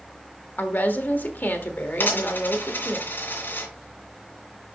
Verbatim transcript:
our residents at Canterbury, and our local community.